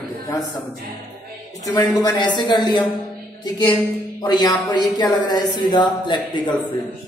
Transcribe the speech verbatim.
ध्यान से समझिए, इंस्ट्रूमेंट को मैंने ऐसे कर लिया, ठीक है, और यहाँ पर ये क्या लग रहा है, सीधा इलेक्ट्रिकल फील्ड।